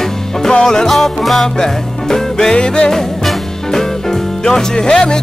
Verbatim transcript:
I'm falling off of my back, baby. Don't you hear me